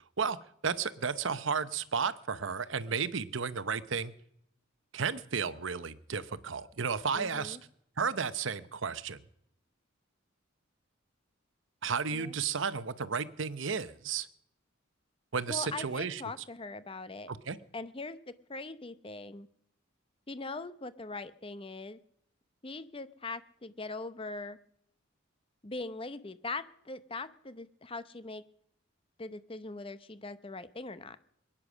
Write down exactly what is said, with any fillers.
Well, that's a that's a hard spot for her, and maybe doing the right thing can feel really difficult. You know, if I Mhm. asked her that same question how do you Mhm. decide on what the right thing is when the Well, I did talk situation's to her about it, Okay. and here's the crazy thing. She knows what the right thing is. She just has to get over being lazy. That's the that's the dec how she makes the decision whether she does the right thing or not.